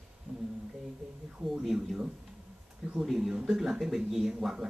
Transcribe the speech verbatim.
cái, cái, cái khu điều dưỡng. Cái khu điều dưỡng tức là cái bệnh viện hoặc là